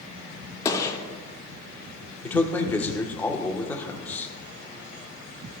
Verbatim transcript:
I took my visitors all over the house.